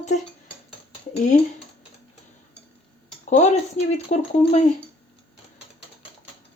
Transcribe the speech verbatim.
і корисні від куркуми.